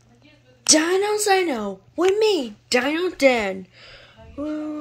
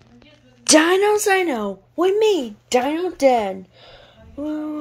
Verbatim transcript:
Dino Dino with me, Dino Den.